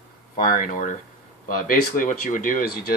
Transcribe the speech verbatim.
firing order. But basically what you would do is you just